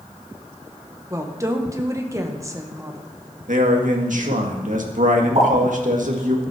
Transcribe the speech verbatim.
Well, don't do it again, said Mother. They are again enshrined, as bright and polished as of your